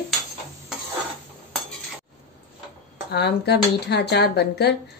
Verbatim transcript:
आम का मीठा अचार बनकर